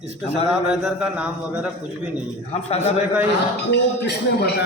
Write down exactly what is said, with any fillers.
इस पे शराब हैदर का नाम वगैरह कुछ भी नहीं है। हम सादा भाई का ही आपको किसने बताया?